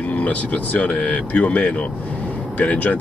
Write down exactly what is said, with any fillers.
in una situazione più o meno pianeggiante